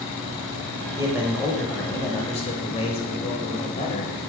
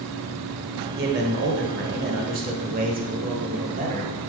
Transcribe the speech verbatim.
If an older crane and understood the ways of the world a little better,